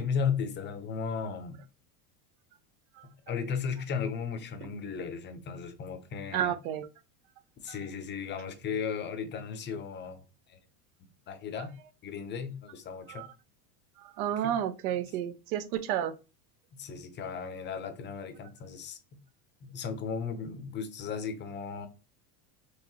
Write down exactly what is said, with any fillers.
mis artistas son como, ahorita estoy escuchando como mucho en inglés, entonces como Ah, que, ok. sí, sí, sí, digamos que ahorita anunció eh, una gira, Green Day, me gusta mucho. Ah, ok, sí, sí he escuchado. Sí, sí, que van a venir a Latinoamérica, entonces son como gustos así como